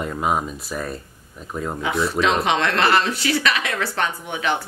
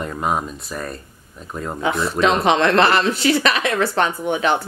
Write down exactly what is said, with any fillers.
your mom and say, like, what do you want me to do? Ugh, don't call my mom. She's not a responsible adult.